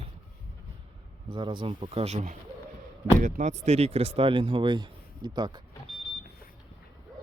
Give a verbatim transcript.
Зараз вам покажу дев'ятнадцятий рік рестайлінговий. І так,